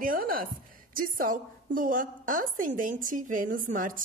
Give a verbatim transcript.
Arianas, de Sol, Lua, Ascendente, Vênus, Marte